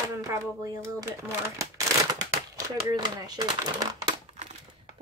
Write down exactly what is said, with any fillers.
having probably a little bit more sugar than I should be.